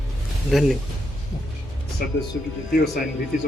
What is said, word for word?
धन्यवाद. सदस्य दिवस आणि भीतीचं